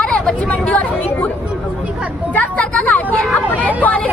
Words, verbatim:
बच्ची मंडी और हमीरपुर जब सरकार आती है अपने